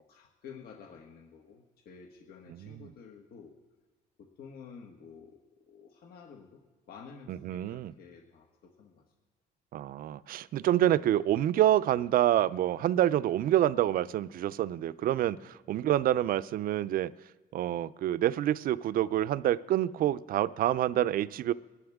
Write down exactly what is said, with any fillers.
가끔 가다가 있는 거고 제 주변의 음. 친구들도 보통은 뭐 하나 정도 많으면 두 개 음음. 이렇게 다 구독하는 것 같습니다. 아. 근데 좀 전에 그 옮겨간다 뭐 한 달 정도 옮겨간다고 말씀 주셨었는데요. 그러면 옮겨간다는 말씀은 이제 어 그 넷플릭스 구독을 한 달 끊고 다 다음 한 달은 에이치비오